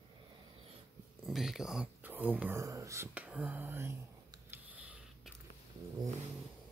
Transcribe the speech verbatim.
Big October, spring.